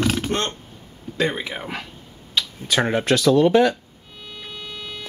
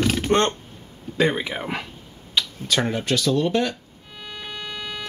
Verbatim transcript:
Well, there we go. Turn it up just a little bit.